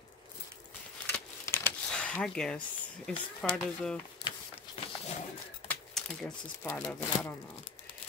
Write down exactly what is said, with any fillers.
I guess it's part of the, I guess it's part of it. I don't know.